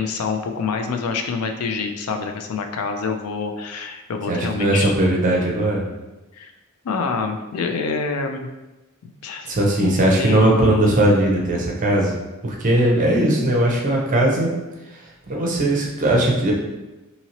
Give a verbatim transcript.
pensar um pouco mais, mas eu acho que não vai ter jeito, sabe? Na questão da casa eu vou, eu vou Você ter acha que não é sua realmente. prioridade agora? Ah, é, é, Só assim, você acha que não é o plano da sua vida ter essa casa? Porque é isso, né? Eu acho que é uma casa para você, acha que